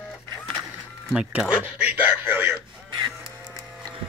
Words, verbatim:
My God. Feedback failure.